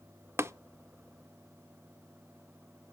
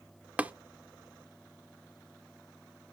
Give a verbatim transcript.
(no speech)